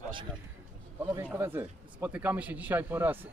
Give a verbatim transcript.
Panowie i koledzy, spotykamy się dzisiaj po raz